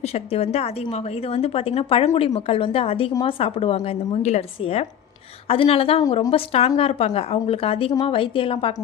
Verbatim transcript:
சக்தி வந்து அதிகமாகும். இது வந்து பார்த்திங்கன்னா பழங்குடி மக்கள் வந்து அதிகமாக சாப்பிடுவாங்க இந்த மூங்கில் அரிசியை. அதனால தான் அவங்க ரொம்ப ஸ்ட்ராங்காக இருப்பாங்க. அவங்களுக்கு அதிகமாக வைத்தியெல்லாம் பார்க்க